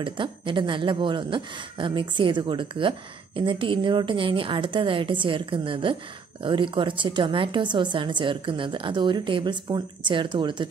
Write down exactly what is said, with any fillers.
എടുത്താൽ എന്നിട്ട് നല്ലപോലെ ഒന്ന് മിക്സ് ചെയ്ത് കൊടുക്കുക. എന്നിട്ട് ഇതിലോട്ട് ഞാൻ ഇനി അടുത്തതായിട്ട് ചേർക്കുന്നത് ഒരു കുറച്ച് ടൊമാറ്റോ സോസാണ് ചേർക്കുന്നത്. അത് ഒരു ടേബിൾ സ്പൂൺ ചേർത്ത് കൊടുത്തിട്ട്